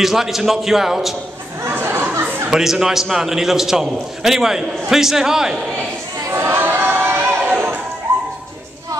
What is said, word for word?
He's likely to knock you out, but he's a nice man and he loves Tom. Anyway, please say hi.